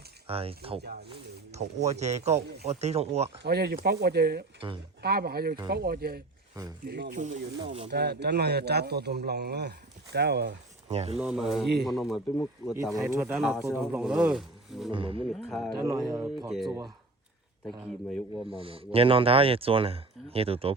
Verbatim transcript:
係土土鍋啫，個我啲同鍋。我就要煲鍋啫。嗯。加埋要煲鍋啫。嗯。但但係要揸多棟籠啊，揸啊。Dạ. Nó mà nó mà cái mức tao mà nó đá tôi không lòng đâu, nó mà muốn khai nó phọt chua, tại vì mày uống mà mà. Nhân non đá vậy chua nè, vậy tụt tụt